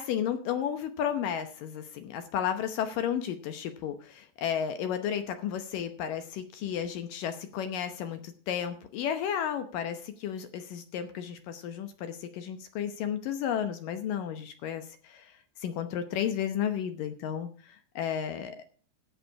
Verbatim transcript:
Assim, não não houve promessas, assim, as palavras só foram ditas, tipo, eh, "Eu adorei estar com você, parece que a gente já se conhece há muito tempo", e é real, parece que os esse tempo que a gente passou juntos, parecia que a gente se conhecia há muitos anos, mas não, a gente conhece se encontrou três vezes na vida, então, eh